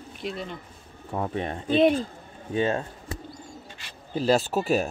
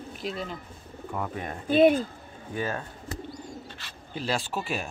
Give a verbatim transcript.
किधर ना? कहाँ पे है ये? ये है। ये लेस्को क्या है?